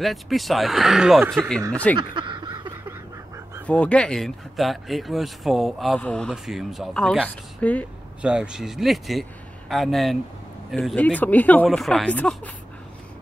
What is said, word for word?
Let's be safe and lodge it in the sink, forgetting that it was full of all the fumes of the I'll gas. Stop it. So she's lit it, and then there was a you big ball of flames.